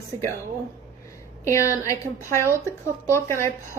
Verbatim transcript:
ago, and I compiled the cookbook and I